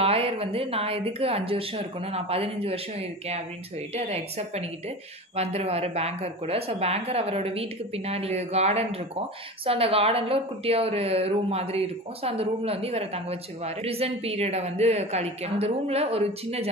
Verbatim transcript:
Lawyer வந்து நான் எதுக்கு அஞ்சு வருஷம் இருக்கணும், நான் பதினஞ்சு வருஷம் இருக்கேன் அப்படின்னு சொல்லிட்டு அதை அக்செப்ட் பண்ணிக்கிட்டு வந்துடுவார் பேங்கர் கூட. ஸோ பேங்கர் அவரோட வீட்டுக்கு பின்னாடி கார்டன் இருக்கும். ஸோ அந்த கார்டனில் ஒரு குட்டியாக ஒரு ரூம் மாதிரி இருக்கும். ஸோ அந்த ரூமில் வந்து இவரை தங்க வச்சிருவார். ப்ரிசன் பீரியடை வந்து கழிக்கணும். அந்த ரூமில் ஒரு சின்ன